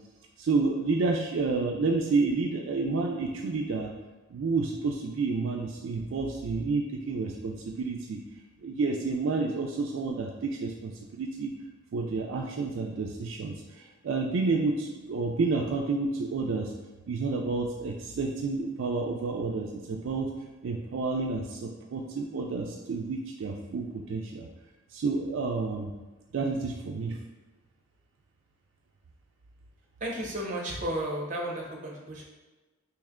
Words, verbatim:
So leadership, uh, let me say, a leader, a man, a true leader who is supposed to be a man is involved in him taking responsibility. Yes, a man is also someone that takes responsibility for their actions and decisions. Uh, being able to or being accountable to others is not about accepting power over others. It's about empowering and supporting others to reach their full potential. So um, that is it for me. Thank you so much for that wonderful contribution.